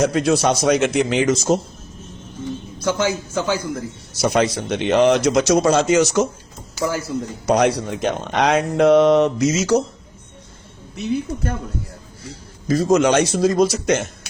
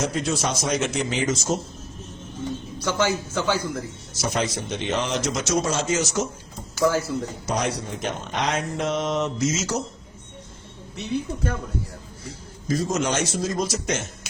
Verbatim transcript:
घर पे जो साफ सफाई करती है मेड, उसको सफाई सफाई सुंदरी सफाई सुंदरी जो बच्चों को पढ़ाती है उसको पढ़ाई सुंदरी पढ़ाई सुंदरी क्या हुआ। एंड बीवी को बीवी को क्या बोलेंगे यार? बीवी को लड़ाई सुंदरी बोल सकते हैं।